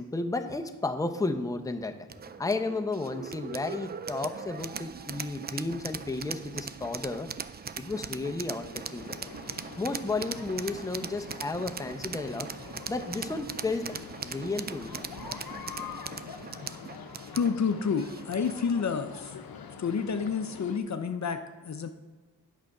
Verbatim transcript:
But it's powerful more than that. I remember one scene where he talks about his dreams and failures with his father. It was really touching. Most Bollywood movies now just have a fancy dialogue, but this one felt real to me. True, true, true. I feel the s- storytelling is slowly coming back as a